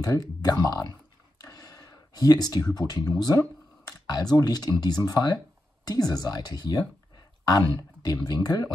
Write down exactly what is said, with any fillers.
Gamma. Hier ist die Hypotenuse, also liegt in diesem Fall diese Seite hier an dem Winkel.